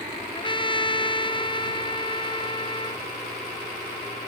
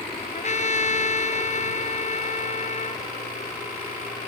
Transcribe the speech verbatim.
(no speech)